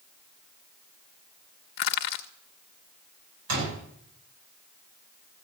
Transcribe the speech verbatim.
(no speech)